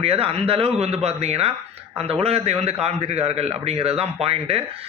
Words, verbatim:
முடியாது. அந்த அளவுக்கு வந்து பார்த்தீங்கன்னா அந்த உலகத்தை வந்து காண்பிருக்கார்கள் அப்படிங்கிறது தான் பாயிண்ட்டு.